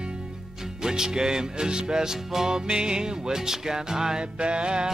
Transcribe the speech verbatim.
Which game is best for me? Which can I bear?